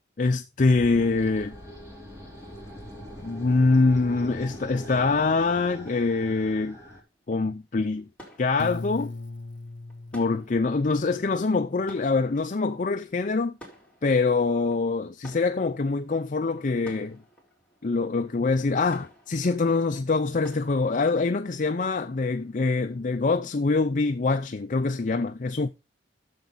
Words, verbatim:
Este, mm, está, está eh, complicado porque no, no sé, es que no se me ocurre, el- a ver, no se me ocurre el género, pero sí sería como que muy confort lo que, lo, lo que voy a decir. Ah, sí, cierto, no, no sé si te va a gustar este juego. Hay, hay uno que se llama The, eh, The Gods Will Be Watching, creo que se llama. Es un,